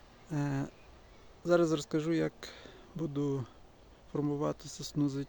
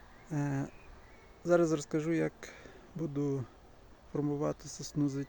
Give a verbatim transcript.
Зараз розкажу, як буду формувати сосну